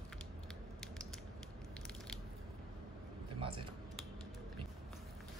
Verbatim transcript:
で混ぜる。